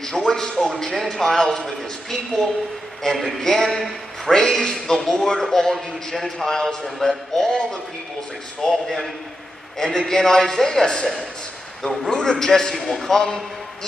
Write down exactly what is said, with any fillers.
Rejoice, O Gentiles, with his people, and again, praise the Lord, all you Gentiles, and let all the peoples extol him. And again, Isaiah says, the root of Jesse will come,